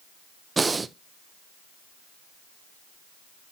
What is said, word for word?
(no speech)